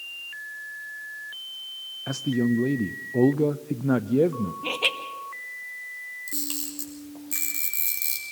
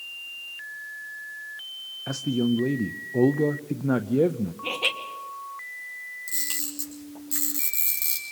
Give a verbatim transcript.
Ask the young lady, Olga Ignatyevna.